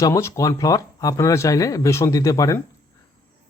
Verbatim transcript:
চামচ কর্নফ্লাওয়ার, আপনারা চাইলে বেসন দিতে পারেন।